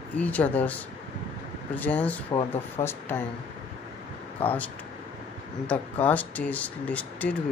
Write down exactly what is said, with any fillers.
each other's presence for the first time. Cast. The cast is listed